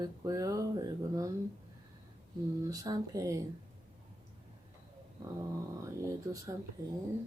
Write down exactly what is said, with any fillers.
있고요. 이거는 음, 샴페인. 어, 얘도 샴페인.